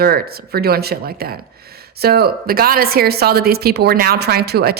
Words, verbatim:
desserts for doing shit like that. So the goddess here saw that these people were now trying to attack